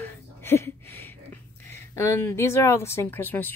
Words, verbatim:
And these are all the same Christmas